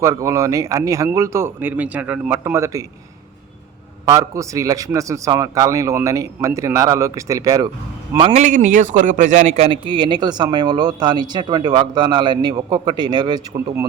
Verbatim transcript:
నియోజకవర్గంలోని అన్ని హంగులతో నిర్మించినటువంటి మొట్టమొదటి పార్కు శ్రీ లక్ష్మీనరసింహస్వామి కాలనీలో ఉందని మంత్రి నారా లోకేష్ తెలిపారు. మంగళగిరి నియోజకవర్గ ప్రజానికానికి ఎన్నికల సమయంలో తాను ఇచ్చినటువంటి వాగ్దానాలన్నీ ఒక్కొక్కటి నెరవేర్చుకుంటూ